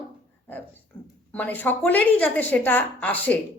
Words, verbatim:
মানে সকলেরই যাতে সেটা আসে